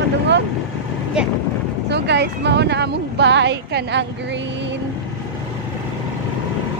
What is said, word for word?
Tungod? Yeah. So guys, mao na among bike kanang green